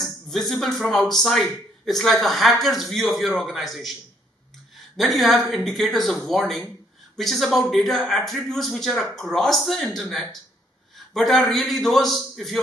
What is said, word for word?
is visible from outside. It's like a hacker's view of your organization. Then you have indicators of warning, which is about data attributes which are across the internet, but are really those, if you